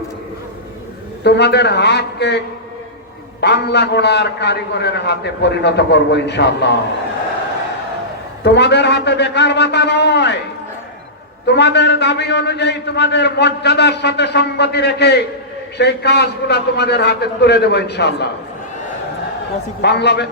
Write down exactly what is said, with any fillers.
তোমাদের হাতকে বাংলা গড়ার কারিগরের হাতে পরিণত করব ইনশাআল্লাহ। তোমাদের হাতে বেকার ভাতা নয়, তোমাদের দাবি অনুযায়ী তোমাদের মর্যাদার সাথে সঙ্গতি রেখে সেই কাজগুলা তোমাদের হাতে তুলে দেব ইনশাআল্লাহ। বাংলা